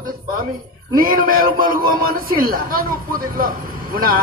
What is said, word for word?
ಸ್ವಾಮಿ, ನೀನು ಮೇಲು ಮಲಗುವ ಮನಸ್ಸಿಲ್ಲ, ನಾನು ಒಪ್ಪುವುದಿಲ್ಲ. ಗುಣ